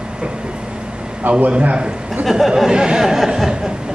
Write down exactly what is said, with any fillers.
I wasn't happy.